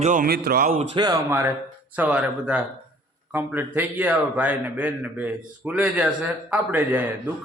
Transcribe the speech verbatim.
જો મિત્રો આવું છે અમારે સવારે બધા કમ્પ્લીટ થઈ ગયા. હવે ભાઈ ને બેન ને બે સ્કૂલે જશે, આપણે જાય દુકાન.